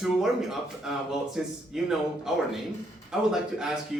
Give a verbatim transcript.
To warm you up, uh, well, since you know our name, I would like to ask you